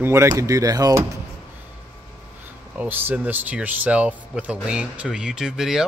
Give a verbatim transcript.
and what I can do to help. I'll send this to yourself with a link to a YouTube video.